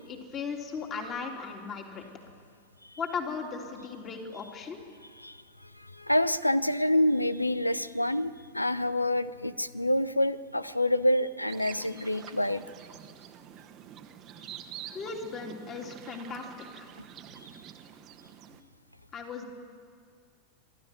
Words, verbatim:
It feels so alive and vibrant. What about the city break option? I was considering maybe less one. I have heard it's beautiful, affordable, and has a great variety. Lisbon is fantastic. I was